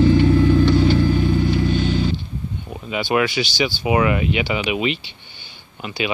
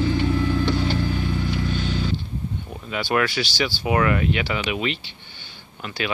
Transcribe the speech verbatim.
That's where she sits for uh, yet another week until